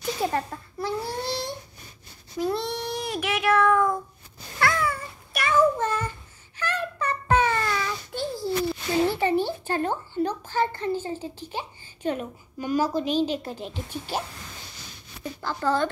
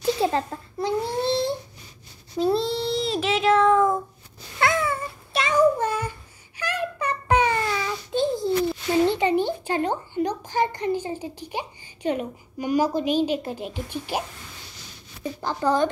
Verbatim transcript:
ठीक है पापा। Money money डोडो। हाँ क्या हुआ? हाय पापा। मनी टनी चलो हम लोग बाहर खाने चलते, ठीक है? चलो मम्मा को नहीं देकर जाएगी, ठीक है? पापा